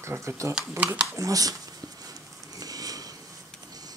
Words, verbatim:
Как это будет у нас?